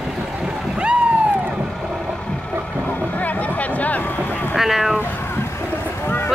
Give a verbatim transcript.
We're gonna have to catch up. I know.